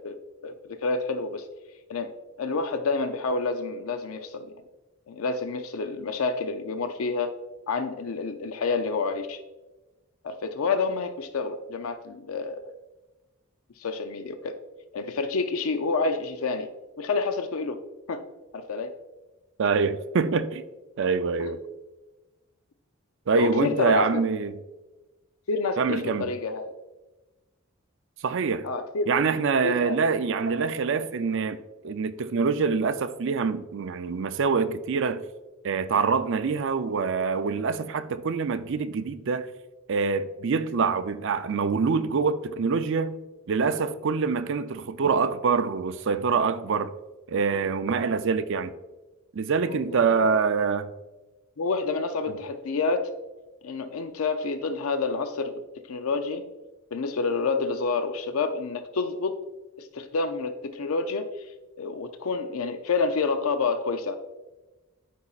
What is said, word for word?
ذكريات حلوة، بس يعني الواحد دائما بيحاول لازم لازم يفصل يعني, يعني لازم يفصل المشاكل اللي بيمر فيها عن ال- ال- الحياة اللي هو عايشها. عرفت؟ وهذا هم هيك بيشتغلوا جماعة ال- السوشيال ميديا وكذا، يعني بيفرجيك إشي وهو عايش إشي ثاني ويخلي حسرته إله. عرفت علي؟ ايوه ايوه ايوه. طيب وكثير وانت يا ترى ناس عمي كثير ناس كمل بتمشي كمل. بالطريقة هاي. صحيح. اه كثير يعني احنا كثير ناس. لا يعني لا خلاف ان ان التكنولوجيا للاسف ليها م- يعني مساوئ كتيره آه، تعرضنا ليها و- وللاسف حتى كل ما الجيل الجديد ده آه، بيطلع وبيبقى مولود جوه التكنولوجيا، للاسف كل ما كانت الخطوره اكبر والسيطره اكبر آه، وما الى ذلك يعني. لذلك انت هو واحدة من أصعب التحديات إنه أنت في ظل هذا العصر التكنولوجي بالنسبة للأولاد الصغار والشباب إنك تضبط استخدامهم للتكنولوجيا، وتكون يعني فعلا في رقابة كويسة.